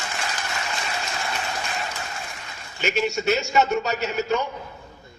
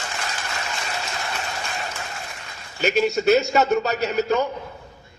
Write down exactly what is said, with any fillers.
लेकिन इस देश का दुर्भाग्य है मित्रों